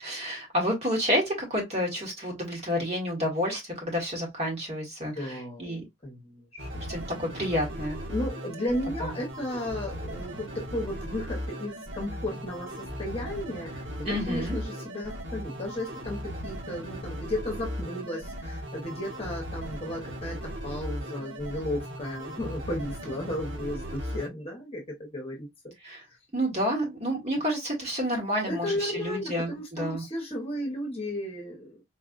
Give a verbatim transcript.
А вы получаете какое-то чувство удовлетворения, удовольствия, когда всё заканчивается, Да, и конечно. что-нибудь такое приятное Ну, для меня потом? это, э, вот такой вот выход из комфортного состояния. Я, Мгм. конечно же, себя хвалю. Даже если там какие-то, ну, там где-то запнулась, где-то там была какая-то пауза неловкая, повисла в воздухе, да, как это говорится. Ну да, ну, мне кажется, это всё нормально. Мы Это же все нормально, люди, потому что, ну, да. все живые люди